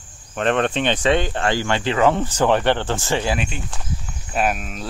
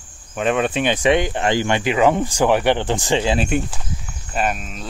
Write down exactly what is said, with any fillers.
whatever the thing I say, I might be wrong, so I better don't say anything. And